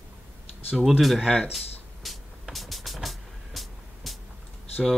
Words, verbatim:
So we'll do the hats. So